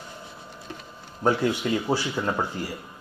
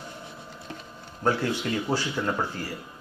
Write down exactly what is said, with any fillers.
बल्कि उसके लिए कोशिश करना पड़ती है।